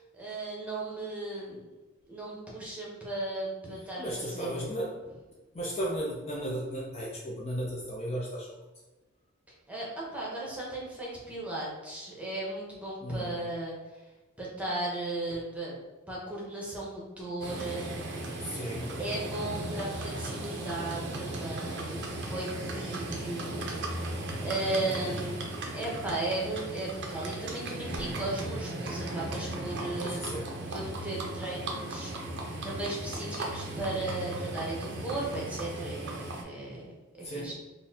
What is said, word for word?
uh, não me, não me puxa para para estar a Mas tu estavas fazer. na. Mas estavas na, na, na, na- ai, desculpa, na natação e agora estás onde? Ah, opá, agora só tenho feito pilates. É muito bom Hum, para para estar eh, pa- para a coordenação motora. sim. É bom para a flexibilidade também, para o equilíbrio. Ahm, epá, é, é brutal. E também tonifica os músculos. Acabas por, eh, Sim, sim. por ter treinos também específicos para cada área do corpo, etcétera. É, é, é Sim. fixe.